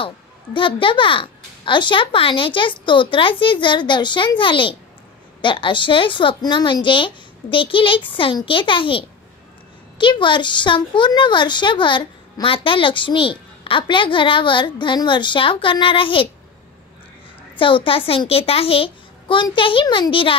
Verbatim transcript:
धबधबा अशा पाण्याच्या स्तोत्राचे जर दर्शन झाले तर असे स्वप्न म्हणजे देखील एक संकेत आहे की वर्ष संपूर्ण वर्षभर माता लक्ष्मी आपल्या घरावर धनवर्षाव करणार आहेत. चौथा संकेत आहे कोणत्याही मंदिरात